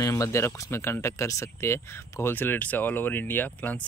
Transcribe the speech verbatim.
Number दे रहा है, उसमें कांटेक्ट कर सकते हैं। आपको होलसेल रेट से ऑल ओवर इंडिया प्लांट्स